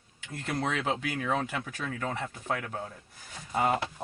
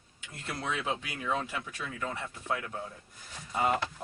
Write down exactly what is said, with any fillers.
you can worry about being your own temperature and you don't have to fight about it. Uh,